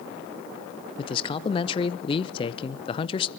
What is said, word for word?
With this complimentary leave-taking, the hunters